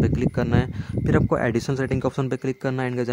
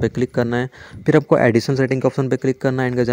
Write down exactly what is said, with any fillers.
पे क्लिक करना है। फिर आपको एडिशन सेटिंग के ऑप्शन पे क्लिक करना है।